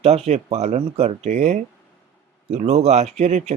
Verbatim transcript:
निष्ठा से पालन करते कि लोग आश्चर्यचकित